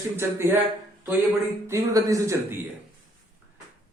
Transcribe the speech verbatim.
चलती है तो ये बड़ी तीव्र गति से चलती है।